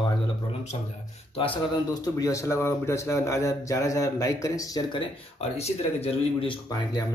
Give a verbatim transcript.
आवाज़ वाला problem solve हो जाएगा। तो आशा करता हूँ दोस्तों वीडियो अच्छा लगा, वीडियो अच्छा लगा ज़्यादा ज़्यादा लाइक करें, शेयर करें और इसी तरह के जरूरी वीडियोज़ को पाने के लिए